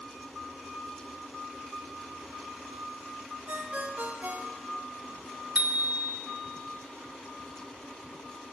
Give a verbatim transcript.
(no speech)